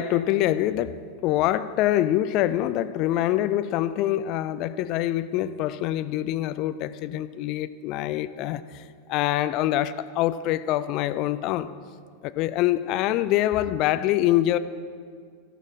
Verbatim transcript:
I totally agree that what uh, you said, no, that reminded me something uh, that is I witnessed personally during a road accident late night uh, and on the out- outbreak of my own town. Okay, and and there was badly injured